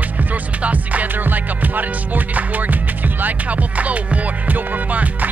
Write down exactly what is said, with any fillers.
Throw some thoughts together like a potted smorgasbord. If you like how I flow or your refined